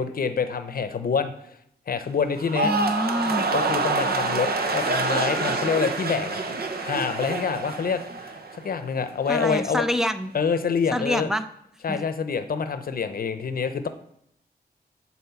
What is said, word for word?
รถเกณฑ์ไปทำแห่ขบวนแห่ขบวนในที่นี้ก็คือต้องไปทำรถทำอะไรทำเขาเรียกอะไรที่แบกหาอะไรสักอย่างว่าเขาเรียกสักอย่างหนึ่งอะเอาไว้เอาไว้เสลียงเออเสลียงเสลียงปะใช่ใช่เสลียงต้องมาทำเสลียงเองที่นี้คือต้อง